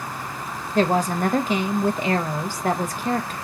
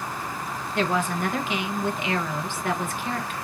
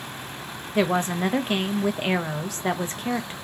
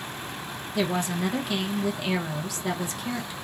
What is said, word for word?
There was another game with arrows that was character